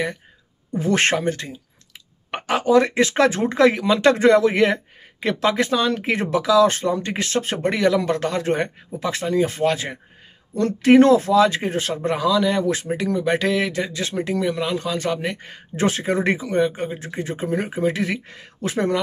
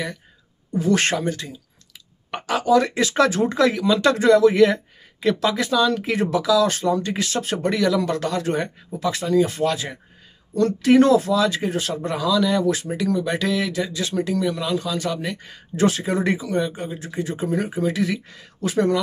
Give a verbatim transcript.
है वो शामिल थी। और इसका झूठ का मंतक जो है वो ये है कि पाकिस्तान की जो बका और सलामती की सबसे बड़ी अलम बरदार जो है वो पाकिस्तानी अफवाज है। उन तीनों अफवाज के जो सरबराहान हैं वो इस मीटिंग में बैठे, जिस मीटिंग में इमरान खान साहब ने जो सिक्योरिटी की जो कमेटी थी उसमें इमरान